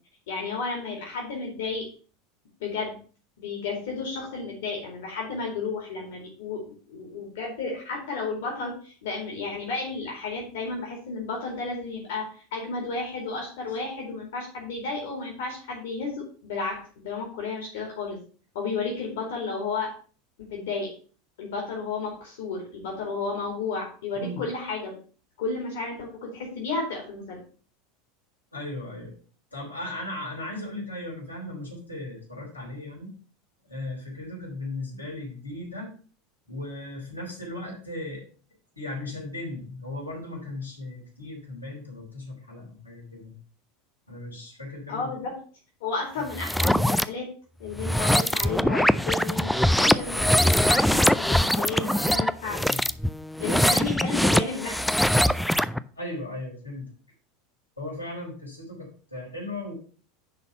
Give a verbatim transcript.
يعني هو لما يبقى حد متضايق بجد بيجسدوا الشخص المتضايق، لما يبقى حد مجروح، لما بيقول وبجد حتى لو البطل ده، يعني باقي الحاجات دايما بحس ان البطل ده لازم يبقى اجمد واحد واشطر واحد وما ينفعش حد يضايقه وما ينفعش حد يهزه. بالعكس الدراما الكورية مش كده خالص، هو بيوريك البطل لو هو متضايق، البطل وهو مكسور، البطل وهو موجوع، بيوريك كل حاجة، كل مشاعر انت ممكن تحس بيها بتبقى في المسلسل. ايوه ايوه. طب انا انا عايز اقول لك، ايوه انا فعلا لما شفت اتفرجت عليه يعني، آه، فكرته كانت بالنسبه لي جديده، وفي نفس الوقت آه، يعني شدني. هو برضو ما كانش كتير، كان باين تلتاشر حلقه او حاجه كده، انا مش فاكر اه كام. بالظبط، هو اصلا من احسن المسلسلات اللي اتفرجت عليها في التاني، ايوه ايوه فهمت. هو فعلا قصته كانت حلوه،